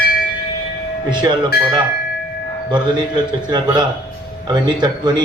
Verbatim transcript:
విషయాల్లో కూడా బురద నీటిలో వచ్చినా కూడా అవన్నీ తట్టుకొని